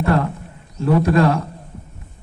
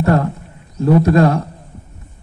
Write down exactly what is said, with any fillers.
లోతుగా